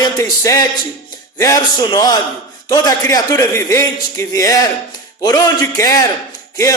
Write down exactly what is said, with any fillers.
quarenta e sete, verso nove, toda criatura vivente que vier, por onde quer que